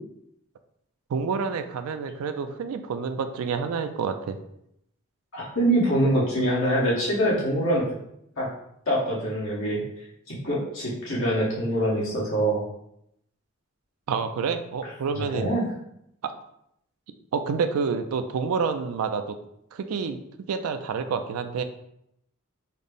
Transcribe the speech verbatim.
동물원에 가면은 그래도 흔히 보는 것 중에 하나일 것 같아. 흔히 보는 것 중에 하나야. 내가 최근에 동물원 갔다 왔거든. 여기 집, 근- 집 주변에 동물원이 있어서. 아, 그래? 어, 그러면은, 그래? 아, 어, 근데 그 또 동물원마다 또 크기, 크기에 따라 다를 것 같긴 한데,